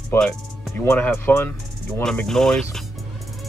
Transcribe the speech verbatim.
But if you want to have fun, you want to make noise,